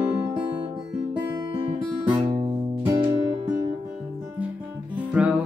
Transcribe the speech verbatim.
From